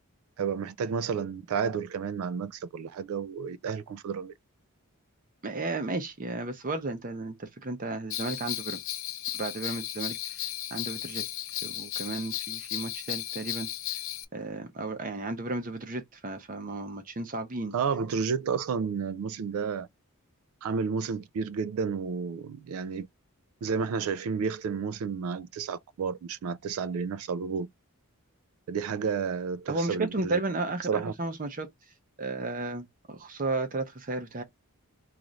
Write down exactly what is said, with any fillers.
هيبقى محتاج مثلًا تعادل كمان مع المكسب والّا حاجة ويتأهل الكونفدرالية. ما- ماشي، بس برضه انت انت الفكره، انت الزمالك عنده بيراميدز، بعد بيراميدز الزمالك عنده بتروجيت، وكمان في في ماتش تالت تقريبا، آه، او يعني عنده بيراميدز وبتروجيت، ف- فماتشين صعبين. آه، بتروجيت أصلًا الموسم ده عامل موسم كبير جدًا، ويعني زي ما إحنا شايفين بيختم موسم مع التسعة الكبار مش مع التسعة اللي بينافسوا على الهبوط، فدي حاجة هو تُحسب مشكلته ان لبتروجيت تقريبا اخر اخر بصراحة. خمس ماتشات، آه، خسارة ثلاث خسائر بتاع.